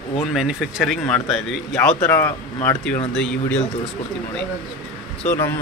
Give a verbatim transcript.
Own manufacturing ಮಾಡ್ತಾ ಇದ್ದೀವಿ. ಯಾವ ಥರ ಮಾಡ್ತೀವಿ ಅನ್ನೋದು ಈ ವಿಡಿಯೋಲಿ ತೋರಿಸ್ಕೊಡ್ತೀವಿ ನೋಡಿ. ಸೊ ನಮ್ಮ